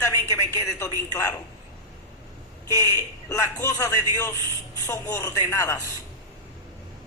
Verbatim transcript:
también que me quede todo bien claro, que las cosas de Dios son ordenadas.